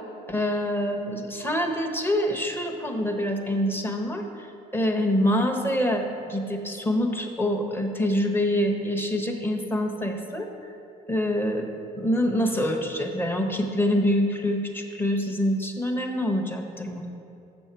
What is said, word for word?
Eee, sadece şu konuda biraz endişem var. Eee, hani, mağazaya gidip somut o, eee, tecrübeyi yaşayacak insan sayısı eee, nı nasıl ölçeceğiz? Yani o kitlenin büyüklüğü, küçüklüğü sizin için önemli olacaktır